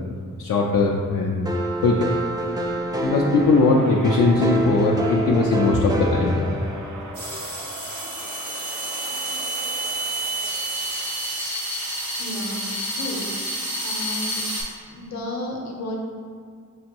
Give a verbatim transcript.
shorter and quicker, because people want efficiency over intimacy most of the time. Yeah, true. And the evol-